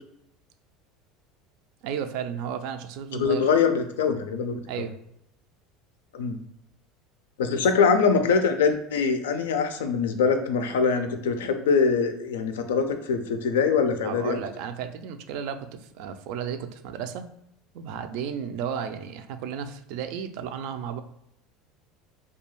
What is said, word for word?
ايوه فعلا، هو فعلا شخصيته بتتغير. بتتغير بتتكون يعني لما بتتكون. ايوه. أمم. بس بشكل عام لما طلعت اعدادي انهي احسن بالنسبه لك مرحله؟ يعني كنت بتحب يعني فتراتك في في ابتدائي ولا في اعدادي هقول لك، اكتر؟ انا في اعدادي المشكله اللي انا كنت في في اولى اعدادي كنت في مدرسه، وبعدين اللي هو يعني احنا كلنا في ابتدائي طلعنا مع بعض.